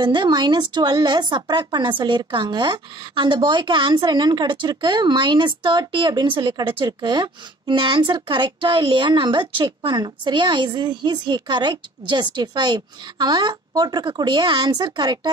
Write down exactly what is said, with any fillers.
வந்து minus டுவெல்ல subtract பண்ண சொல்லியிருக்காங்க. அந்த பாய்க்கு ஆன்சர் என்னன்னு கிடைச்சிருக்கு, மைனஸ் தேர்ட்டி அப்படின்னு சொல்லி கிடைச்சிருக்கு. இந்த ஆன்சர் கரெக்டா இல்லையா நம்ம செக் பண்ணணும். சரியா? Is is he correct, justify. அவன் போட்டிருக்கக்கூடிய ஆன்சர் கரெக்டா